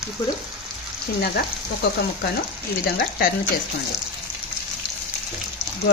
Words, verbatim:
ఇప్పుడు చిన్నగా ఒక్కొక్క ముక్కను ఈ విధంగా టర్న్ చేసుకోండి.